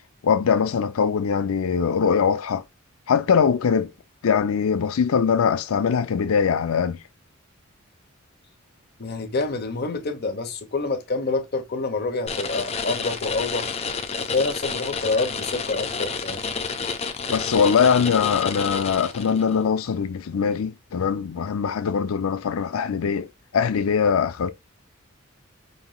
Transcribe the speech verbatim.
وابدا مثلا اكون يعني رؤيه واضحه، حتى لو كانت يعني بسيطه، ان انا استعملها كبدايه على الاقل. يعني جامد، المهم تبدأ بس، كل ما تكمل أكتر كل ما الرؤية هتبقى أوضح وأوضح، هتلاقي نفسك بتاخد قرارات بثقة أكتر، فاهم؟ بس والله يعني انا اتمنى ان انا اوصل اللي في دماغي تمام، واهم حاجه برضو ان انا افرح اهلي بيا، اهلي بيا